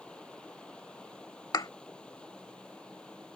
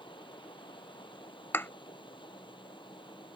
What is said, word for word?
(no speech)